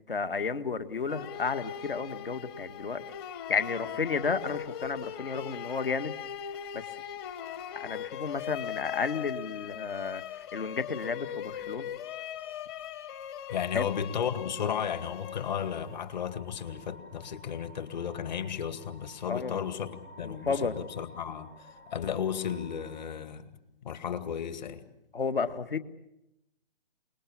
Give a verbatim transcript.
انت ايام جوارديولا اعلى بكتير قوي من الجوده بتاعت دلوقتي. يعني رافينيا ده انا مش مقتنع برافينيا رغم ان هو جامد، بس انا بشوفه مثلا من اقل الوينجات اللي لعبت في برشلونه. يعني هو بيتطور بسرعه، يعني هو ممكن اه معاك لغايه الموسم اللي فات نفس الكلام اللي انت بتقوله ده كان هيمشي اصلا، بس هو بيتطور بسرعه جدا، والموسم ده بصراحه اداء وصل مرحله كويسه يعني. هو بقى خطير